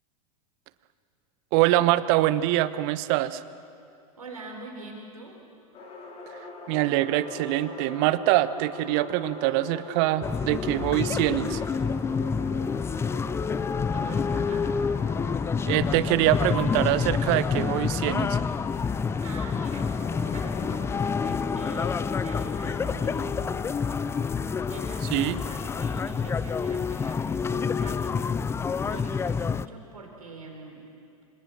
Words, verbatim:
Hola Marta, buen día, ¿cómo estás? Hola, muy bien. ¿Y tú? Me alegra, excelente. Marta, te quería preguntar acerca de qué hobbies tienes. Eh, te quería preguntar acerca de qué hobbies tienes. Sí, Porque mm,